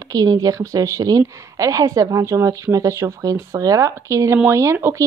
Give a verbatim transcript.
كاينين ديال خمسة وعشرين على حسب هانتوما كيف ما كتشوفوا. كاين الصغيره كاين الموين وكاين